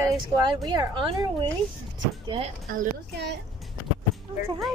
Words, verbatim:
Squad, we are on our way to get a little cat.